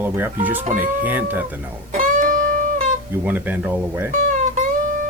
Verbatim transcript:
all the way up. You just want to hint at the note. You want to bend all the way.